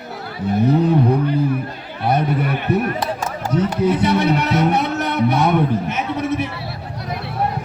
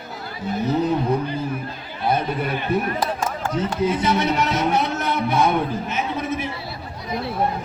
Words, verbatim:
ஆடுகளத்தில் G K C மற்றும் மாவடி